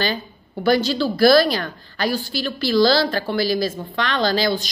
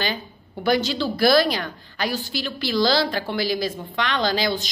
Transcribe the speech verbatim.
né? O bandido ganha, aí os filhos pilantra, como ele mesmo fala, né? Os